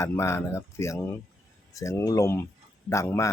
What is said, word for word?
ผ่านมานะครับเสียงเสียงลมดังมาก